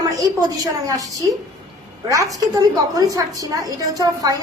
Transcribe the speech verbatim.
আমার এই পজিশন আমি আসছি। রাজকে তো আমি কখনোই ছাড়ছি না, এটা হচ্ছে আমার ফাইনাল